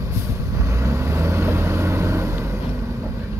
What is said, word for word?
(no speech)